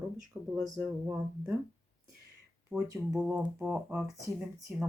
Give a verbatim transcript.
Коробочка була за One, да? Потім було по акційним цінам